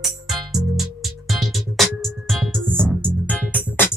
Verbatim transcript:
(no speech)